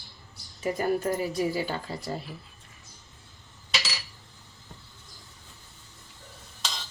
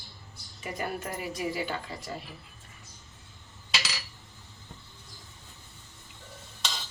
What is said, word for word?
त्याच्यानंतर हे जिरे टाकायचे आहे.